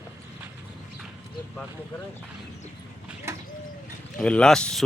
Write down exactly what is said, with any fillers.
હવે લાસ્ટ